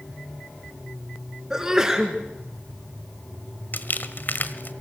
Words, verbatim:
(no speech)